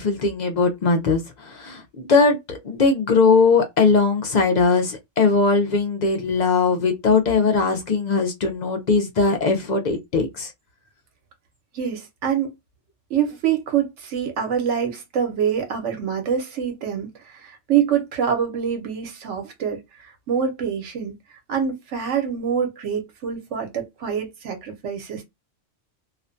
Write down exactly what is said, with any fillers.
thing about mothers, that they grow alongside us, evolving their love without ever asking us to notice the effort it takes. Yes, and if we could see our lives the way our mothers see them, we could probably be softer, more patient, and far more grateful for the quiet sacrifices.